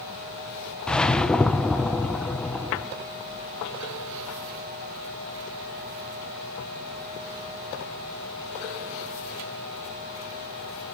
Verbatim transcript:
(no speech)